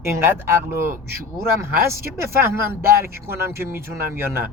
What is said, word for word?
اینقدر عقل و شعورم هست که بفهمم درک کنم که میتونم یا نه.